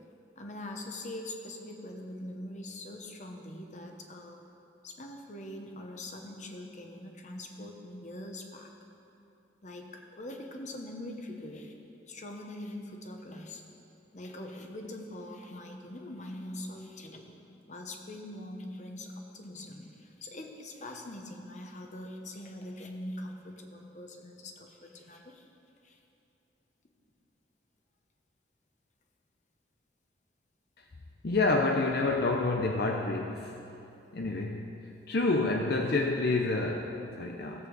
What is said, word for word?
I mean, I associate specific weather with memories so strongly that a smell of rain or a sudden chill can, you know, transport me years back. Like, well, it becomes a memory trigger, stronger than even photographs. Like a winter fog might, you know, remind me of solitude, while spring warmth brings optimism. So it, it's fascinating, right, how the same weather can mean comfort to one person and discomfort to another. Yeah, but you never talk about the heartbreaks. Anyway, true, and culture plays a sorry, yeah,